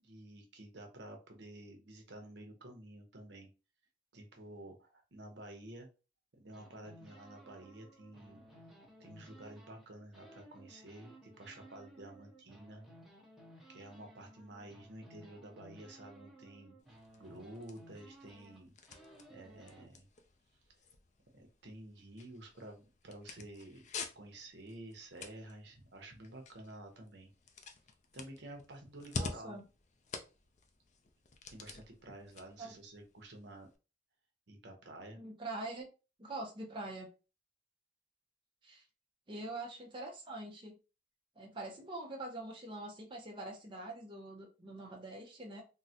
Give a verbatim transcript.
e que dá para poder visitar no meio do caminho também. Tipo, na Bahia, eu dei uma paradinha lá na Bahia, tem, tem uns lugares bacanas lá para conhecer, tipo a Chapada Diamantina, que é uma parte mais no interior da Bahia, sabe? Onde tem grutas, tem, é, é, tem rios para você conhecer, serras, acho bem bacana lá também. Também tem a parte do litoral, tem bastante praias lá, não sei se você costuma ir pra praia. Praia, gosto de praia. Eu acho interessante. É, parece bom, viu, fazer um mochilão assim, conhecer várias cidades do, do, do Nordeste, né?